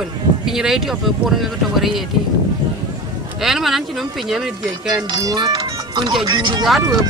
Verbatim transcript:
Pin rate of a born to variety. And man, you know, Pin and Jake and Jua, when you do that, will